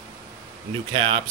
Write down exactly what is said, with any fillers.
new caps.